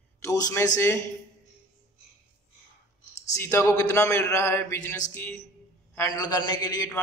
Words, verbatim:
तो उसमें से सीता को कितना मिल रहा है बिजनेस की हैंडल करने के लिए,